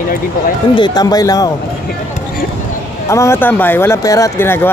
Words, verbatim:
Minor din po kayo? Hindi, tambay lang ako. Ang mga tambay, walang pera at ginagawa.